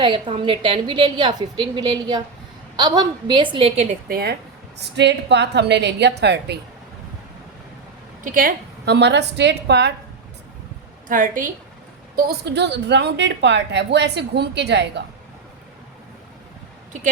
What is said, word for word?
तो हमने टेन भी ले लिया, फिफ्टीन भी ले लिया। अब हम बेस लेके लिखते हैं। स्ट्रेट पाथ हमने ले लिया थर्टी, ठीक है, हमारा स्ट्रेट पाथ थर्टी, तो उसको जो राउंडेड पार्ट है वो ऐसे घूम के जाएगा, ठीक है।